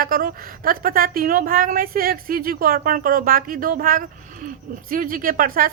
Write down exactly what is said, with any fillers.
करो। तत्पश्चात तीनों भाग में से एक शिव जी को अर्पण करो, बाकी दो भाग शिव जी के प्रसाद